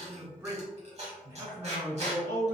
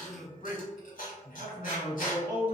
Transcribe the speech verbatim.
bring half an hour ago over.